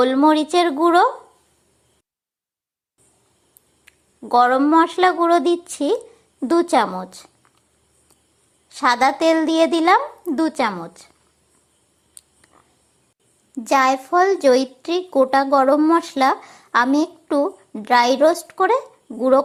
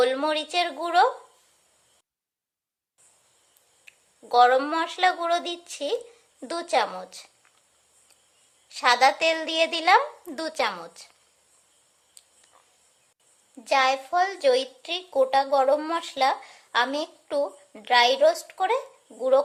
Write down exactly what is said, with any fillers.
গোলমরিচের গুঁড়ো, গরম মশলা গুঁড়ো দিচ্ছি দু চামচ, সাদা তেল দিয়ে দিলাম দু চামচ, জায়ফল জয়িত্রী গোটা গরম মশলা আমি একটু ড্রাই রোস্ট করে গুঁড়ো